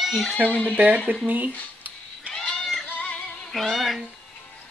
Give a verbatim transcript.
You come in the bed with me? Alright.